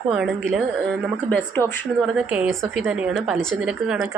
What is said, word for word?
നോക്കുവാണെങ്കിൽ നമുക്ക് best option എന്ന് പറയുന്നത് കെ എസ് എഫ് ഇ തന്നെയാണ്. പലിശ നിരക്ക് കണക്കാ